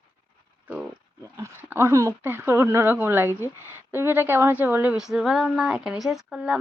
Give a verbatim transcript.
তো আমার মুখটা এখন অন্যরকম লাগছে। তো ভিডিওটা কেমন হচ্ছে বললে বেশি দূর ভালো না, এখানে শেষ করলাম।